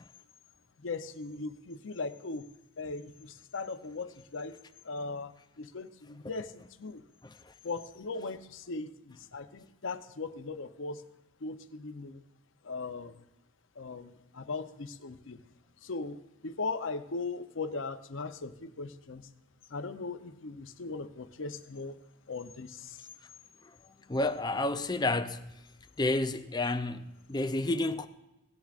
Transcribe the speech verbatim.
Yes, you you, you feel like, oh, uh, if you stand up for what is right, uh, it's going to, yes, it will, but know when to say it is. I think that is what a lot of us don't really know uh, um, about this whole thing. So before I go further to ask a few questions, I don't know if you still want to portray more on this. Well, I I would say that there is an there is a hidden